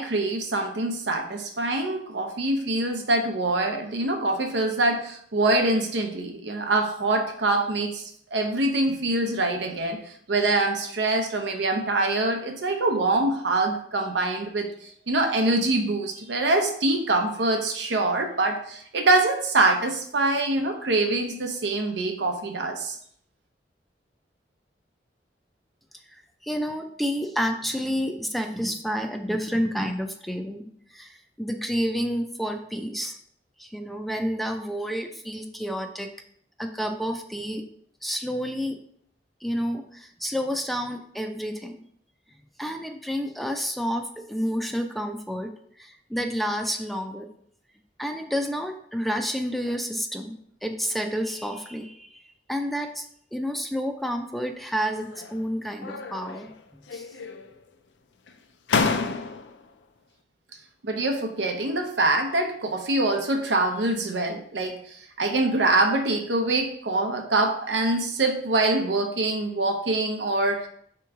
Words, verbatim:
crave something satisfying, coffee feels that void. You know, coffee fills that void instantly. You know, a hot cup makes everything feels right again. Whether I'm stressed or maybe I'm tired, it's like a warm hug combined with you know energy boost. Whereas tea comforts, sure, but it doesn't satisfy you know cravings the same way coffee does. You know, tea actually satisfy a different kind of craving. The craving for peace. You know, when the world feels chaotic, a cup of tea slowly, you know, slows down everything. And it brings a soft emotional comfort that lasts longer. And it does not rush into your system. It settles softly. And that's, you know, slow comfort has its own kind of power. But you're forgetting the fact that coffee also travels well. Like, I can grab a takeaway co- cup and sip while working, walking, or